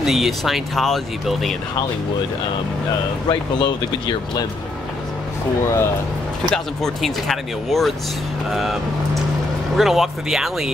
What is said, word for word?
The Scientology building in Hollywood, um, uh, right below the Goodyear blimp, for uh, twenty fourteen's Academy Awards. Um, we're gonna walk through the alley